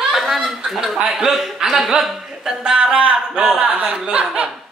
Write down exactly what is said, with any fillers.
Anan gelut. Gelut, Anan gelut. Tentara, tentara. Loh, Anan gelut, Anan.